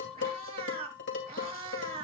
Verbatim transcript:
(no speech)